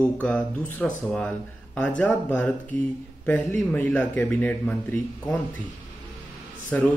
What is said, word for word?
का दूसरा सवाल, आजाद भारत की पहली महिला कैबिनेट मंत्री कौन थी? सरोज